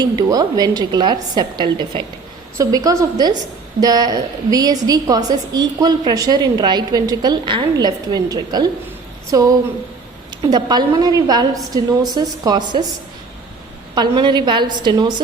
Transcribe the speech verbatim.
to a ventricular septal defect. So because of this, the V S D causes equal pressure in right ventricle and left ventricle. So the pulmonary valve stenosis causes pulmonary valve stenosis